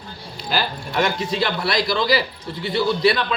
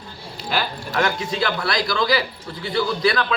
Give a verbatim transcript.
है। अगर किसी का भलाई करोगे कुछ किसी को देना